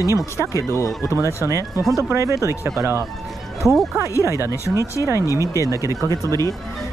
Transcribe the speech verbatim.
にも来たけど、お友達とね、もうほんとプライベートで来たから、とおか以来だね、初日以来に見てんだけど、いっかげつぶり